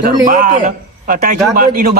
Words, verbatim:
Uli ate. Atay yung ba ino